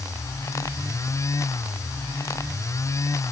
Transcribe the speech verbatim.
(no speech)